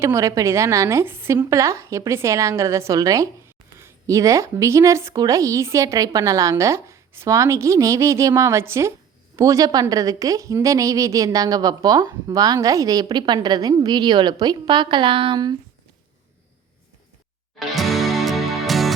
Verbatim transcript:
முறைப்படி தான் நான் சிம்பிளாக எப்படி செய்யலாங்கிறத சொல்கிறேன். இதை பிகினர்ஸ் கூட ஈஸியாக ட்ரை பண்ணலாங்க. சுவாமிக்கு நெய்வேத்தியமாக வச்சு பூஜை பண்ணுறதுக்கு இந்த நெய்வேத்தியம் தாங்க வைப்போம். வாங்க இதை எப்படி பண்ணுறதுன்னு வீடியோவில் போய் பார்க்கலாம்.